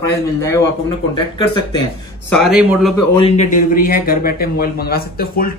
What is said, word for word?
Price मिल जाएगा, वो आप अपने कॉन्टेक्ट कर सकते हैं। सारे मॉडलों पे ऑल इंडिया डिलीवरी है, घर बैठे मोबाइल मंगा सकते हो। फुल